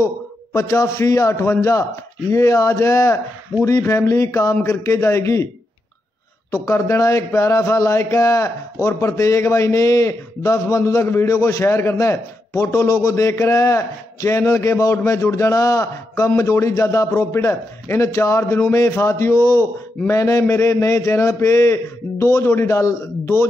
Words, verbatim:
पचासी या अठवंजा, ये आज है पूरी फैमिली काम करके जाएगी। तो कर देना एक प्यारा सा लाइक है और प्रत्येक भाई ने दस बंधु तक वीडियो को शेयर करना है। फोटो लोगो देख कर है चैनल के अबाउट में जुड़ जाना, कम जोड़ी ज़्यादा प्रॉफिट है। इन चार दिनों में साथियों मैंने मेरे नए चैनल पे दो जोड़ी डाल दो